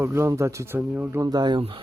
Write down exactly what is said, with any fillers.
Oglądać i co nie oglądają.